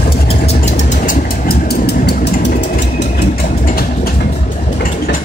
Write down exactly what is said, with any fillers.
(no speech)